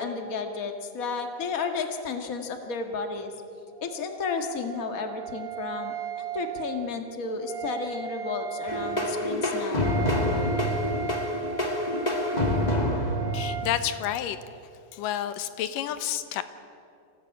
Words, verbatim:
on the gadgets like they are the extensions of their bodies. It's interesting how everything from entertainment to studying revolves around the screens now. That's right. Well, speaking of stu-